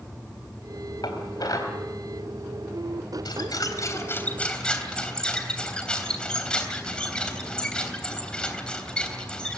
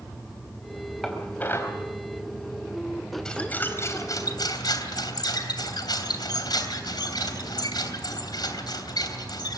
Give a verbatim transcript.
(no speech)